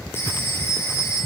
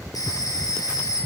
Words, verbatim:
(no speech)